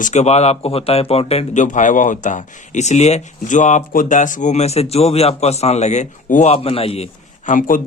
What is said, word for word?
उसके बाद आपको होता है इंपॉर्टेंट जो वाइवा होता है। इसलिए जो आपको दस गो में से जो भी आपको आसान लगे वो आप बनाइए। हमको